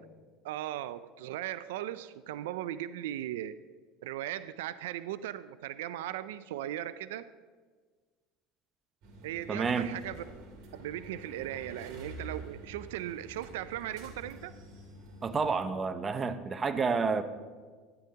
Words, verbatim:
اه كنت صغير خالص، وكان بابا بيجيب لي الروايات بتاعت هاري بوتر مترجمة عربي صغيرة كده. هي دي اكتر تمام. حاجة ب- حببتني في القراية، لان انت لو شفت ال... شفت افلام هاري بوتر انت. اه طبعا، ولا دي حاجه